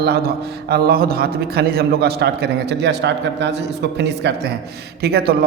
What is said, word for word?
अल्लाह अल्लाह हाथ भी खनिज हम लोग स्टार्ट करेंगे। चलिए स्टार्ट करते हैं, आज इसको फिनिश करते हैं। ठीक है, तो